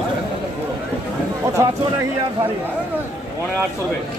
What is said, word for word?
और सात सौ नहीं यार सारी पौने आठ सौ रुपये